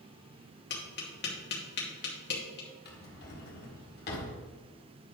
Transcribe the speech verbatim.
(no speech)